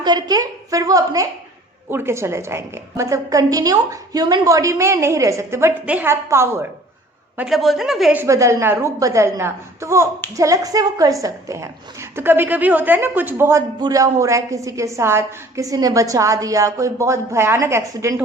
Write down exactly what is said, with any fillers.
करके फिर वो अपने उड़ के चले जाएंगे, मतलब कंटिन्यू ह्यूमन बॉडी में नहीं रह सकते, बट दे हैव पावर। मतलब बोलते हैं ना वेश बदलना, रूप बदलना, तो वो झलक से वो कर सकते हैं। तो कभी कभी होता है ना कुछ बहुत बुरा हो रहा है किसी के साथ, किसी ने बचा दिया, कोई बहुत भयानक एक्सीडेंट